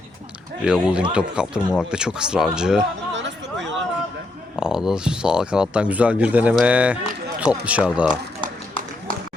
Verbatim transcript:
Real Holding topu kaptırmamakta çok ısrarcı. Ağda sağ kanattan güzel bir deneme. Top dışarıda.